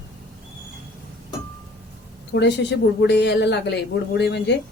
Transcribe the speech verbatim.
थोडेसे असे बुडबुडे यायला लागले. बुडबुडे म्हणजे